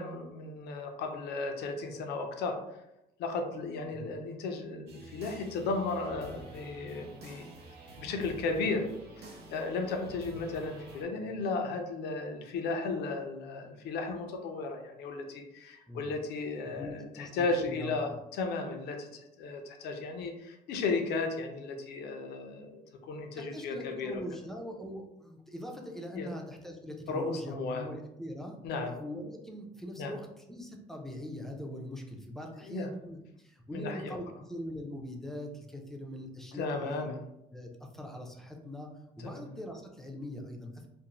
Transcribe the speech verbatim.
من قبل ثلاثين سنة وأكثر، لقد يعني الإنتاج الفلاحي تدمر ب- ب- بشكل كبير. آه، لم تكن تجد مثلا في بلادنا إلا هذه الفلاحة ال- ال- الفلاحة المتطورة يعني، والتي إمم. والتي بدون آه، تحتاج تستثمر و إلى تماما، لا تت- آه، تحتاج يعني لشركات يعني التي آه، تكون تحتاج إنتاجيتها إلى كبيرة وكذا. تكنولوجيا و و إضافةً إلى أنها يعني تحتاج إلى رؤوس تكنولوجيا وأموال أموال. كبيرة، و نعم. ولكن في نفس نعم. الوقت ليست طبيعية، هذا هو المشكل. في بعض الأحيان هي من ولينا ناحية نلقاو أخرى. الكثير من المبيدات، الكثير من الأشياء التي تماما. تأثّر على صحتنا، وبعض تماما. الدراسات العلمية أيضًا